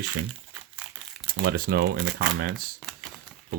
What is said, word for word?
Let us know in the comments